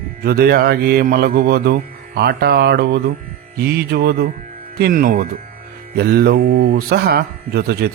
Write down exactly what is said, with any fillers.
ಜೊತೆಯಾಗಿಯೇ ಮಲಗುವುದು, ಆಟ ಆಡುವುದು, ಈಜುವುದು, ತಿನ್ನುವುದು ಎಲ್ಲವೂ ಸಹ ಜೊತೆ ಜೊತೆ